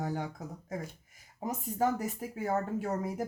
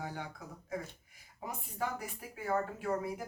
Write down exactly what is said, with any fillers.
alakalı. Evet. Ama sizden destek ve yardım görmeyi de